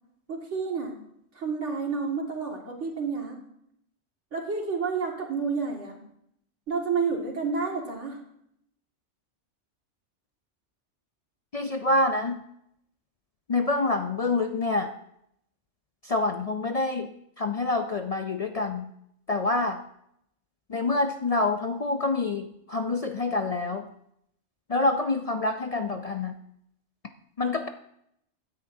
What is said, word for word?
ว่าพี่น่ะทำร้ายน้องมาตลอดเพราะพี่เป็นยักษ์แล้วพี่คิดว่ายักษ์กับงูใหญ่อะเราจะมาอยู่ด้วยกันได้เหรอจ๊ะพี่คิดว่านะในเบื้องหลังเบื้องลึกเนี่ยสวรรค์คงไม่ได้ทำให้เราเกิดมาอยู่ด้วยกันแต่ว่าในเมื่อเราทั้งคู่ก็มีความรู้สึกให้กันแล้วแล้วเราก็มีความรักให้กันต่อกันนะมันก็